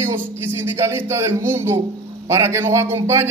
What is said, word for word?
y sindicalistas del mundo para que nos acompañen.